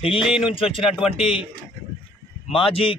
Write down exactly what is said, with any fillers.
ఢిల్లీ నుంచి వచ్చినటువంటి మాజీ